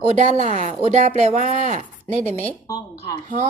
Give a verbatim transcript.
โอดาลาโอดาแปลว่านี่ได้ไหมห้องค่ะห้อง